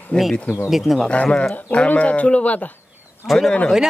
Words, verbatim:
बित्नु भएको आमा आमा ठुलो बा त हैन हैन